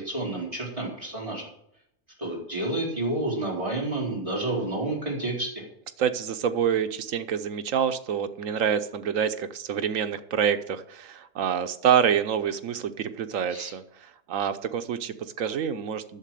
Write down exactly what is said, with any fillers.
традиционным чертам персонажа, что делает его узнаваемым даже в новом контексте. Кстати, за собой частенько замечал, что вот мне нравится наблюдать, как в современных проектах а, старые и новые смыслы переплетаются. А в таком случае подскажи, может